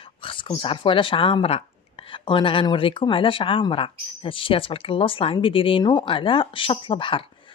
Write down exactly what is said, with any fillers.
خصكم تعرفوا علاش عامره، وانا غنوريكم علاش عامره. هادشي تبارك الله صلاعين بديرينو على شط البحر،